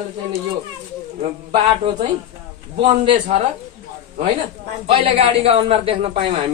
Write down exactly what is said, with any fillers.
यो बाटो चाहिँ बन्दै छ र हैन। पहिला गाडीको अनुहार देख्न पायौं हामी।